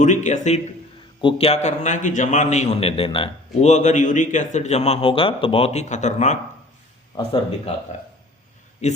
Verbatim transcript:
Uric acid को क्या करना है कि जमा नहीं होने देना है। वो अगर यूरिक एसिड जमा होगा तो बहुत ही खतरनाक असर दिखाता है।